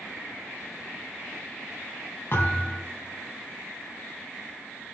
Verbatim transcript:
(no speech)